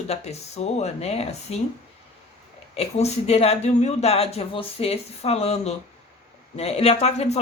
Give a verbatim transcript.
da pessoa, né, assim, é considerado humildade, é você se falando, né? Ele já tá querendo falar